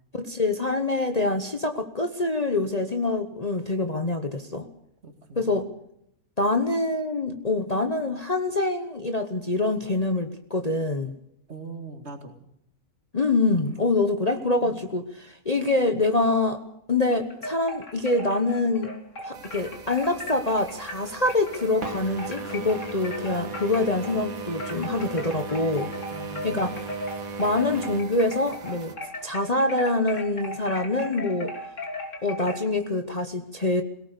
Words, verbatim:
그치, 삶에 대한 시작과 끝을 요새 생각을 되게 많이 하게 됐어. 그렇구나. 그래서 나는, 어, 나는 환생이라든지 이런 개념을 믿거든. 오, 나도. 응, 응. 어, 너도 그래? 그래가지고, 이게 내가, 근데 사람, 이게 나는, 화- 이게 안락사가 자살에 들어가는지 그것도 대한, 그거에 대한 생각도 좀 하게 되더라고. 그러니까 많은 종교에서 뭐 자살을 하는 사람은 뭐, 어, 나중에 그 다시 죄,